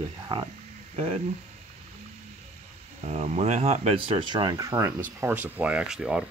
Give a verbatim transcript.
really hotbed. Um, when that hotbed starts drawing current, this power supply actually auto